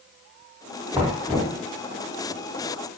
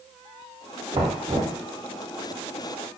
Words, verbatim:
(no speech)